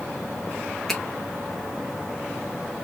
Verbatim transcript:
(no speech)